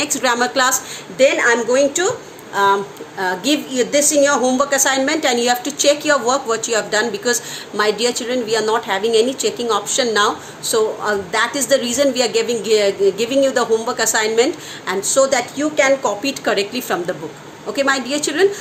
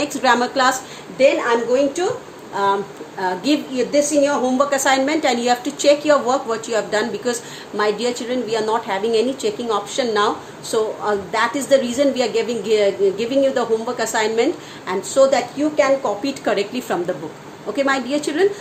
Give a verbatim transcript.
next grammar class. Then I'm going to um, uh, give you this in your homework assignment, and you have to check your work what you have done, because my dear children, we are not having any checking option now. So uh, that is the reason we are giving uh, giving you the homework assignment, and so that you can copy it correctly from the book. Okay, my dear children.